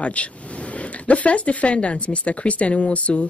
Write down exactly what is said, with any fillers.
The first defendant, Mister Christian Nwosu,